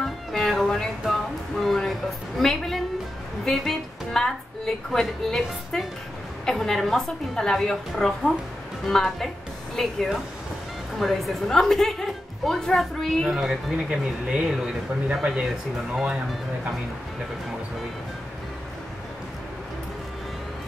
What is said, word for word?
Mira qué bonito, muy bonito. Maybelline Vivid Matte Liquid Lipstick. Es un hermoso pintalabios rojo, mate, líquido, como lo dice su nombre. Ultra tres. No, no, que tú tienes que leerlo y después mirar para allá y decirlo, no vayas a meter de camino. Después como que se lo digo.